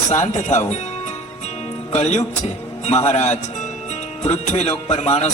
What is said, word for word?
શાંત થાવું, કળયુગ છે મહારાજ. પૃથ્વી લોક પર માણસ